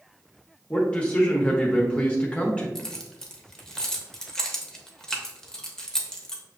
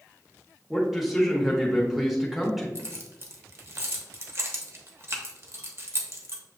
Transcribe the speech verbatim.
What decision have you been pleased to come to?